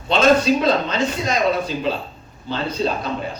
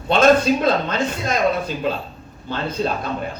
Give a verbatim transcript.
വളരെ സിമ്പിളാണ്, മനസ്സിലായ വളരെ സിമ്പിളാണ്, മനസ്സിലാക്കാൻ പ്രയാസം.